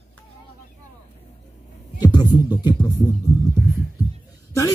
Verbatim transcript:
Qué profundo, qué profundo.